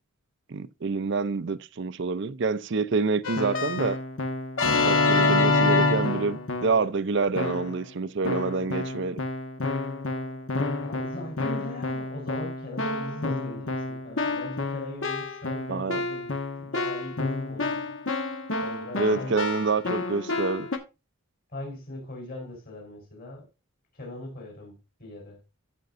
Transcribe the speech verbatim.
Hımm, elinden de tutulmuş olabilir. Kendisi yetenekli zaten de takdir edilmesi gereken biri. Bir de Arda Güler yani onun da ismini söylemeden geçmeyelim. Abi zaten de o zaman Kenan Yıldız'ı da söyleyeceksin kanka. Bence Kenan Yıldız şu an Aynen. Türkiye'de bir tık daha iyi bir futbolcu. Yani ben Evet, sana kendini daha çok gösterdi. hangisini koyacaksın deseler mesela Kenan'ı koyarım bir yere.